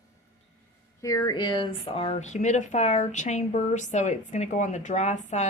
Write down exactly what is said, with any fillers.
Here is our humidifier chamber, so it's going to go on the dry side.